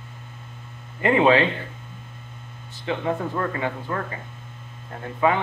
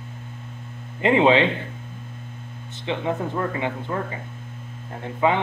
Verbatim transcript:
Anyway, still nothing's working, nothing's working. And then finally